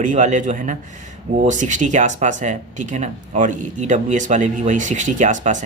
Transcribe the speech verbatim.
बड़ी वाले जो है ना वो सिक्सटी के आसपास है, ठीक है ना, और ई डब्ल्यू एस वाले भी वही सिक्सटी के आसपास है।